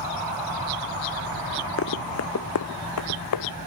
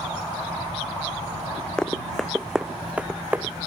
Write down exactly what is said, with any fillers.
(no speech)